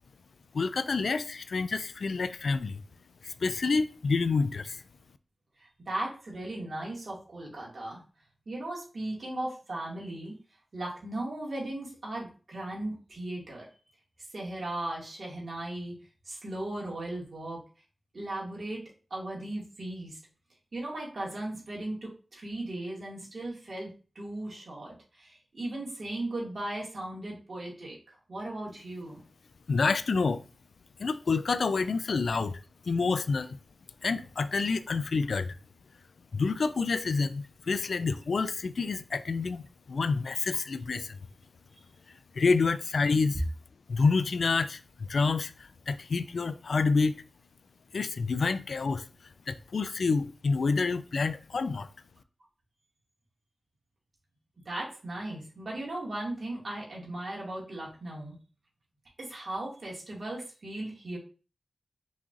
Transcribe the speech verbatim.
Kolkata lets strangers feel like family, especially during winters. That's really nice of Kolkata. You know, speaking of family, Lucknow weddings are grand theater. Sehra, Shehnai, slow royal walk, elaborate Awadhi feast. You know, my cousin's wedding took three days and still felt too short. Even saying goodbye sounded poetic. What about you? Nice to know. You know, Kolkata weddings are loud, emotional, and utterly unfiltered. Durga Puja season feels like the whole city is attending one massive celebration. Red white saris, dhunuchi nach, drums that hit your heartbeat. It's divine chaos that pulls you in whether you planned or not. That's nice. But you know, one thing I admire about Lucknow is how festivals feel here